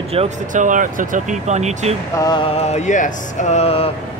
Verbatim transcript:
Jokes to tell our to tell people on YouTube? Uh, yes. Uh,